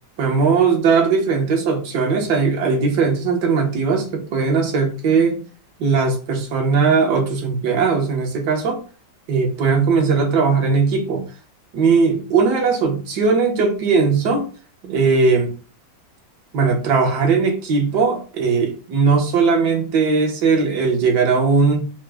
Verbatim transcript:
Podemos dar diferentes opciones, hay, hay diferentes alternativas que pueden hacer que las personas o tus empleados, en este caso, eh, puedan comenzar a trabajar en equipo. Mi, una de las opciones, yo pienso, eh, bueno, trabajar en equipo eh, no solamente es el, el llegar a un